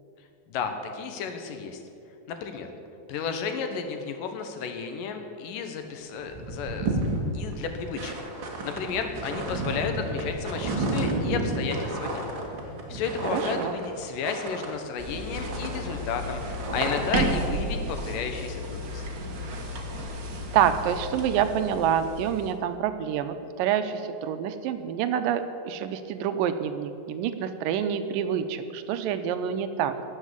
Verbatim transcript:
Да, такие сервисы есть. Например, приложения для дневников настроения и, запис... э, за- и для привычек. Например, они позволяют отмечать самочувствие и обстоятельства дня. Все это помогает Хорошо. увидеть связь между настроением и результатом, а иногда и выявить повторяющиеся трудности. Так, то есть, чтобы я поняла, где у меня там проблемы, повторяющиеся трудности, мне надо еще вести другой дневник, дневник настроения и привычек. Что же я делаю не так?